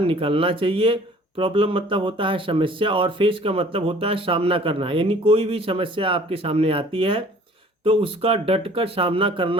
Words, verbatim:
निकलना चाहिए। प्रॉब्लम मतलब होता है समस्या, और फेस का मतलब होता है सामना करना, यानी कोई भी समस्या आपके सामने आती है तो उसका डटकर सामना करना